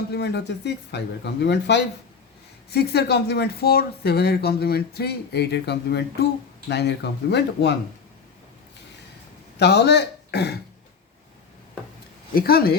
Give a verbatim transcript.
Complement হচ্ছে six, ফাইভের complement five, সিক্সের কমপ্লিমেন্ট ফোর, সেভেনের কমপ্লিমেন্ট থ্রি, এইটের কমপ্লিমেন্ট টু, নাইনের কমপ্লিমেন্ট ওয়ান। তাহলে এখানে